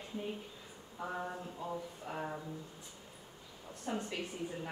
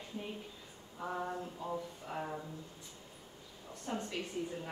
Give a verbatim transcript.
technique um, of, um, of some species in